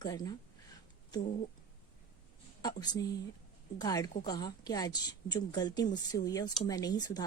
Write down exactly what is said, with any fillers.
करना। तो उसने गार्ड को कहा कि आज जो गलती मुझसे हुई है उसको मैं नहीं सुधार